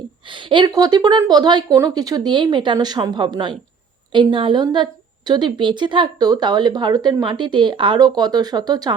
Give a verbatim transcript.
এর ক্ষতিপূরণ বোধহয় কোনো কিছু দিয়েই মেটানো সম্ভব নয়। এই নালন্দা যদি বেঁচে থাকতো তাহলে ভারতের মাটিতে আরও কত শত